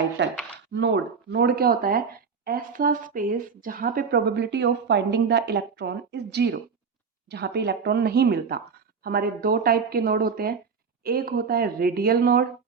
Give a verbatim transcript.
Title. Node, node क्या होता है? ऐसा स्पेस जहाँ पे probability of finding the electron is zero, जहाँ पे इलेक्ट्रॉन नहीं मिलता। हमारे दो टाइप के नोड होते हैं, एक होता है रेडियल नोड